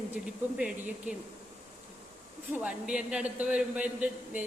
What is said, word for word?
നെഞ്ചിടിപ്പും പേടിയൊക്കെയാണ്. വണ്ടി എൻ്റെ അടുത്ത് വരുമ്പോൾ എൻ്റെ